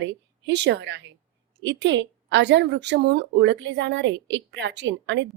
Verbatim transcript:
हे शहर आहे. इथे आजान वृक्ष म्हणून ओळखले जाणारे एक प्राचीन आणि